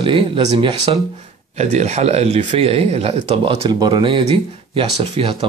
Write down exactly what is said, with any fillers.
ايه لازم يحصل ادي الحلقة الليفية ايه الطبقات البرانية دي يحصل فيها